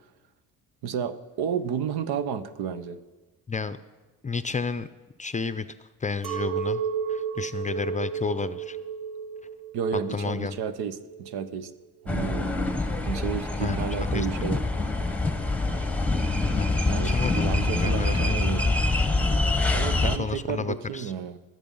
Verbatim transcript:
Mesela o bundan daha mantıklı bence. Yani Nietzsche'nin şeyi bir tık benziyor buna. Düşünceleri belki olabilir. Yo yo, Nietzsche, Aklıma gel. Nietzsche ateist. Nietzsche ateist. Nietzsche'de Ha, dinle Nietzsche alakalı bir ateist şey yok. olabilir. Kim o zaman? Yanlış hatırlamıyorsam öyleydi. Evet, ben Sonra tekrar sonra bakayım bakarız. ya.